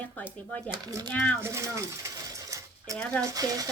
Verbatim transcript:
ข่อยสิบ่อยากกินยาวด้วยพี่น้องแต่เราเจอ